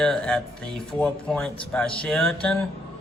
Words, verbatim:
At the Four Points by Sheraton.